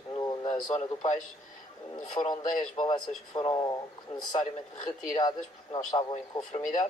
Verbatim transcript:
No, na zona do Peixe. Foram dez baleças que foram necessariamente retiradas porque não estavam em conformidade.